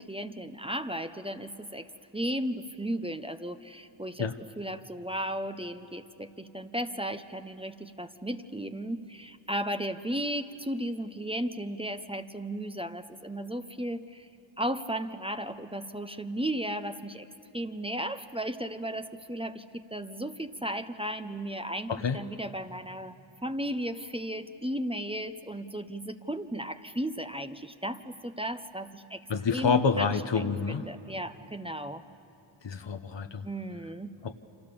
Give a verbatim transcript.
Klientin arbeite, dann ist es extrem beflügelnd. Also, wo ich das Ja. Gefühl habe, so wow, denen geht's wirklich dann besser, ich kann denen richtig was mitgeben. Aber der Weg zu diesen Klientinnen, der ist halt so mühsam. Das ist immer so viel Aufwand, gerade auch über Social Media, was mich extrem nervt, weil ich dann immer das Gefühl habe, ich gebe da so viel Zeit rein, die mir eigentlich Okay. dann wieder bei meiner Familie fehlt, E-Mails und so diese Kundenakquise eigentlich. Das ist so das, was ich Also, die extrem anstrengend Vorbereitung, ne? finde. Ja, genau. Diese Vorbereitung. Mhm. O